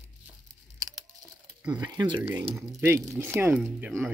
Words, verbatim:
My hands are getting big. You see how I'm, my